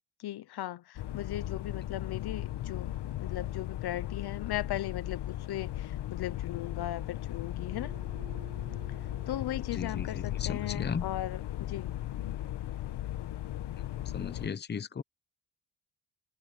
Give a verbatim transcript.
कि हाँ, मुझे जो भी मतलब मेरी जो मतलब जो भी प्रायोरिटी है, मैं पहले मतलब उसे मतलब चुनूँगा या फिर चुनूँगी, है ना? तो वही जी, चीज़ें आप जी, कर जी, जी, सकते समझ हैं गया, और जी। समझ गया इस चीज़ को।